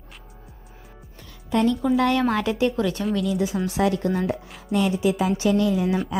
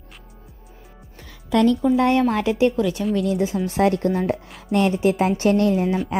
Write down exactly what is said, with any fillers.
തനിക്കുണ്ടായ മാറ്റത്തെക്കുറിച്ചും വിനീത് സംസാരിക്കുന്നുണ്ട്. നേരത്തെ താൻ ചെന്നൈയിൽ നിന്നും